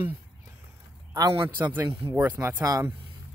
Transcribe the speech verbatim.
I want something worth my time.